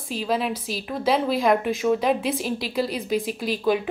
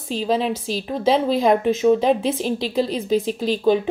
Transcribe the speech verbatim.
C one and C two, then we have to show that this integral is basically equal to